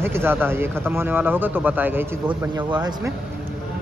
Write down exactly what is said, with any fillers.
है कि ज़्यादा है, ये ख़त्म होने वाला होगा तो बताएगा। ये चीज़ बहुत बढ़िया हुआ है इसमें।